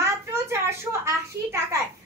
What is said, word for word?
মাত্র চারশো আশি টাকায়।